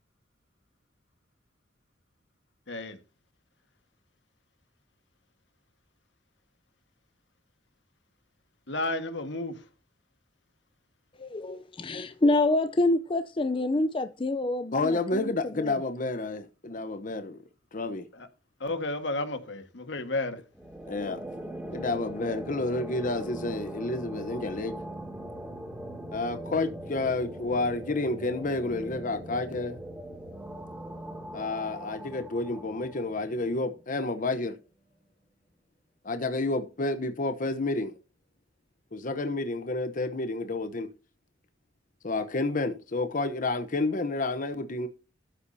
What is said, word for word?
É, line number move. Now I can question you nun chati o ba. Oh ya me kada kada ba bera kada ba ber travi. Okay, ba ga makoi. Makoi ber. Yeah. Kada ba ber kloro kida sisa Elizabeth ngale. Ah coach war kirin ken be gulo ka ka ka ke. Ah ajiga to information wa ajiga yo en mabashir. Ajaga yo before first meeting. The second meeting gonna third meeting to within. So I can ben. So coach ran can ben ran I good thing.